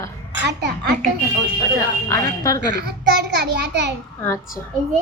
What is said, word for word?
আটা আটা আটার তরকারি তরকারি আটার আচ্ছা